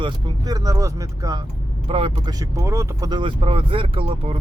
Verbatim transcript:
Ось пунктирна розмітка, правий показчик повороту, подивились праве дзеркало,